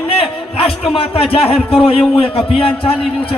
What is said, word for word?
રાષ્ટ્રમાતા જાહેર કરો એવું એક અભિયાન ચાલી રહ્યું છે।